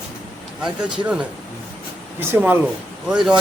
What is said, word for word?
আর কেউ ছিল না। কিসে মারলো? ওই